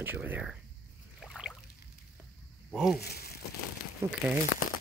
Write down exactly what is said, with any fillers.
bunch over there. Whoa. Okay.